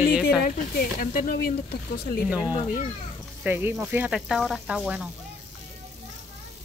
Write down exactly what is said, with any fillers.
Literal, porque antes no habían estas cosas, literal no, no habían. Seguimos, fíjate, esta hora está bueno.